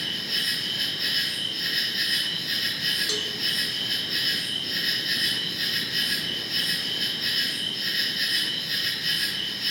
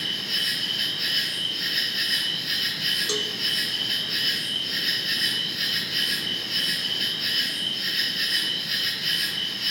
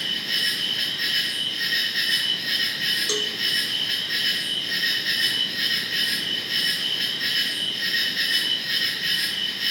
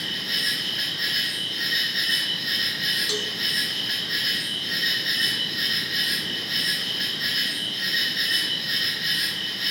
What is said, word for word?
(no speech)